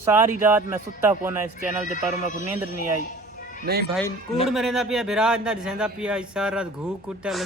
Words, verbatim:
सारी रात मैं सुता कोना इस चैनल ते पर मेरे को नींद नहीं आई। नहीं भाई कूड़ मरेंदा पिया बिरा इंदा दिसेंदा पिया सारी रात घू कुट्टा